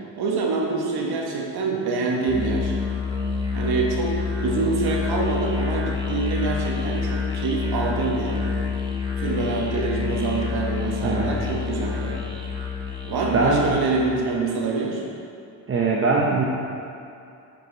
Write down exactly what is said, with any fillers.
O yüzden ben Bursa'yı gerçekten beğendiğim bir yer. Hani çok uzun bir süre kalmadım ama gittiğimde gerçekten çok keyif aldığım bir yer. Türbeler, mezarlıklar vesaireler çok güzel. Var mı başka Ben önerebileceğin Bursa'da bir yer? e, ben